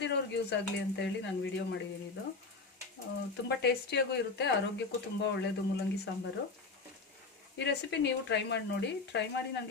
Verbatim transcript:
ಇರೋರ್ಗೆ ಯೂಸ್ ಆಗಲಿ ಅಂತ ಹೇಳಿ ನಾನು ವಿಡಿಯೋ ಮಾಡಿದ್ದೀನಿ. ಇದು ತುಂಬ ಟೇಸ್ಟಿಯಾಗೂ ಇರುತ್ತೆ, ಆರೋಗ್ಯಕ್ಕೂ ತುಂಬ ಒಳ್ಳೆಯದು ಮೂಲಂಗಿ ಸಾಂಬಾರು. ಈ ರೆಸಿಪಿ ನೀವು ಟ್ರೈ ಮಾಡಿ ನೋಡಿ. ಟ್ರೈ ಮಾಡಿ ನನಗೆ